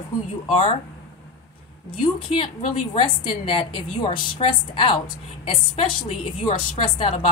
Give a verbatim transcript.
who you are, you can't really rest in that if you are stressed out, especially if you are stressed out about